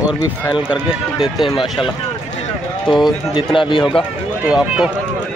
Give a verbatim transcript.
और भी फाइनल करके देते हैं माशाल्लाह। तो जितना भी होगा तो आपको